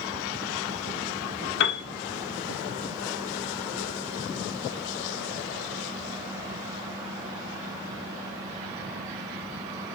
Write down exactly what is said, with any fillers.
(no speech)